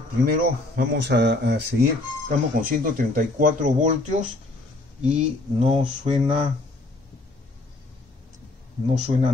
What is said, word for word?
Primero vamos a, a seguir, estamos con ciento treinta y cuatro voltios y no suena, no suena